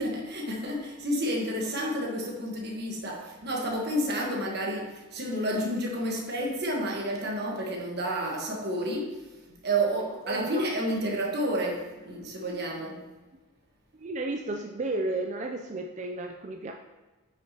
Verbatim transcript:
Sì, sì, è interessante da questo punto di vista. No, stavo pensando magari se uno lo aggiunge come spezia, ma in realtà no, perché non dà sapori. Eh, o, alla fine è un integratore, se vogliamo. Sì, l'hai visto, si beve, non è che si mette in alcuni piatti.